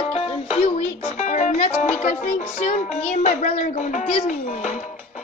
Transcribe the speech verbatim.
in a few weeks, or next week I think soon, me and my brother are going to Disneyland.